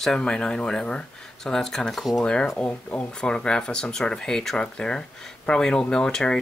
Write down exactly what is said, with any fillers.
seven by nine, whatever. So that's kind of cool there. Old, old photograph of some sort of hay truck there. Probably an old military